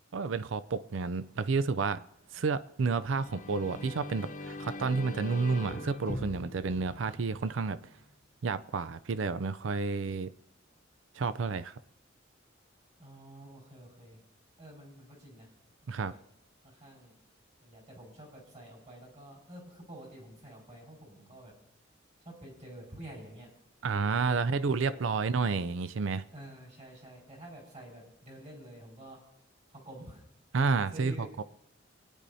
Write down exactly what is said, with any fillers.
ก็แบบเป็นคอปกอย่างนั้นแล้วพี่รู้สึกว่าเสื้อเนื้อผ้าของโปโลอะพี่ชอบเป็นแบบคอตตอนที่มันจะนุ่มๆอ่ะเสื้อโปโลส่วนใหญ่มันจะเป็นเนื้อผ้าที่ค่อนข้างแบบหยาบกว่าพี่เลยแบบไม่ค่อยชอบเท่าไหร่ครับอ๋อโอเคโอเคเออมันมันก็จริงนะครับค่อนข้างอย่าแต่ผมชอบแบบใส่ออกไปแล้วก็เออคือปกติผมใส่ออกไปเพราะผมก็แบบชอบไปเจอผู้ใหญ่อย่างเงี้ยอ่าแล้วให้ดูเรียบร้อยหน่อยอย่างงี้ใช่ไหมเออใช่ใช่แต่ถ้าแบบใส่แบบเดินเล่นเลยผมก็คอกลม อ่า ซื้อซื้อคอกบ